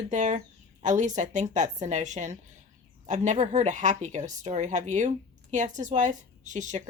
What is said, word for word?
there. At least I think that's the notion. I've never heard a happy ghost story, have you? He asked his wife. She shook her